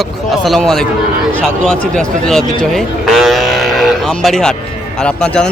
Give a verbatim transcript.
আসসালামু আলাইকুম, স্বাগত আছি দিনাজপুর জেলার ঐতিহ্যবাহী আমবাড়ি হাট। আর আপনার জানেন